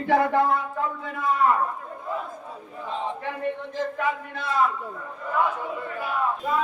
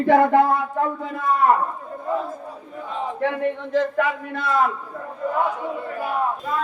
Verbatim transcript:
দেওয়া চলবে না। কেন্দ্রীয়গঞ্জের টার্মিনাল